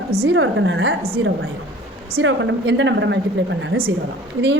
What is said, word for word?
Zero இருக்கனால zero ஆயிரும். Zero கொண்டு எந்த நம்பரை மல்டிப்ளை பண்ணாலும் ஜீரோ தான். இதையும்